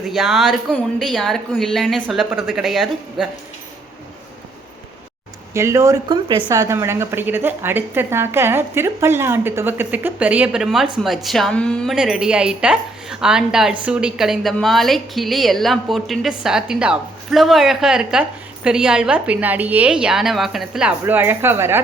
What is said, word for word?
யாருக்கும் உண்டு, யாருக்கும் இல்லைன்னே சொல்லப்படுறது கிடையாது. எல்லோருக்கும் பிரசாதம் வழங்கப்படுகிறது. அடுத்ததாக திருப்பல்லாண்டு துவக்கத்துக்கு பெரிய பெருமாள் சும்மா ஜம்முன்னு ரெடி ஆகிட்டார். ஆண்டாள் சூடி கலைந்த மாலை கிளி எல்லாம் போட்டுட்டு சாத்திண்டு அவ்வளவு அழகாக இருக்கார். பெரியாழ்வார் பின்னாடியே யானை வாகனத்தில் அவ்வளோ அழகாக வரார்.